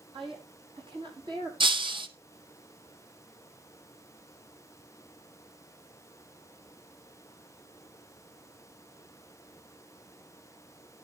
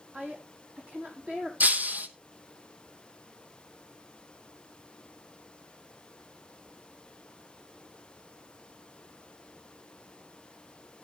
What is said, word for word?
I, I cannot bear.